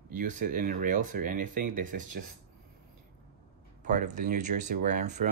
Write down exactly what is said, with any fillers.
use it in Reels or anything. This is just part of the New Jersey where I'm from.